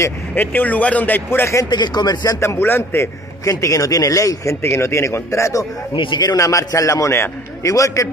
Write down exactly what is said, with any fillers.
Este es un lugar donde hay pura gente que es comerciante ambulante, gente que no tiene ley, gente que no tiene contrato, ni siquiera una marcha en la moneda. Igual que el